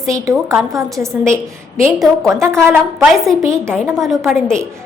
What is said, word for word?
Seat confirm చేసింది. దీంతో కొంతకాలం వైసీపీ డైనమాలో పడింది.